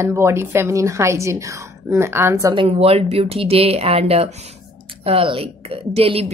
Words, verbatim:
and body, feminine hygiene, and something World Beauty Day, and uh, uh, like daily